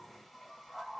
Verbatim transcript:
(no speech)